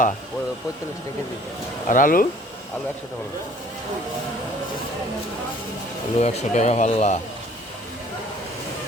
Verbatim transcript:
পঁয়তাল্লিশ টাকা কেজি। আর আলু? আলু একশো টাকা। আলু একশো টাকা পাল্লা।